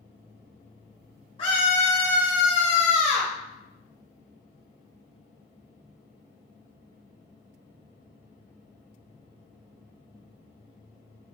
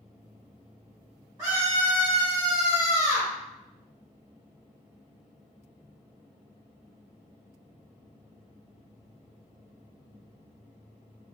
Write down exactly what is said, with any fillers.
(no speech)